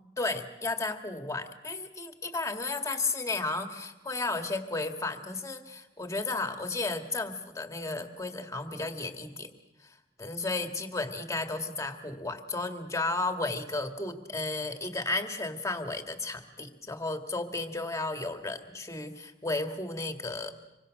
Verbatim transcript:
对，要在户外。因为一一般来说要在室内，好像会要有一些规范。可是我觉得啊，我记得政府的那个规则好像比较严一点，嗯，所以基本应该都是在户外。之后你就要围一个固呃一个安全范围的场地，之后周边就要有人去维护那个